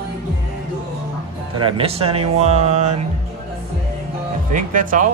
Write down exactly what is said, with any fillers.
Did I miss anyone? I think that's all.